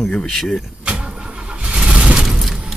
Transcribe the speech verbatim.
don't give a shit.